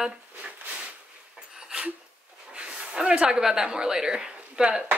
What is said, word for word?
I'm gonna talk about that more later, but